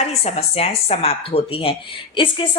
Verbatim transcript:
सारी समस्याएं समाप्त होती हैं। इसके